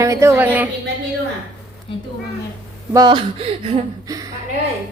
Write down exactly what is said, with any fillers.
ไปตู้บ้างไงกินแบบนี้ด้วยอ่ะให้ตู้บ้างไงบ่เลย